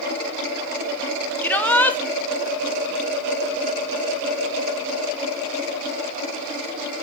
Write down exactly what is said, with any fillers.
Get off!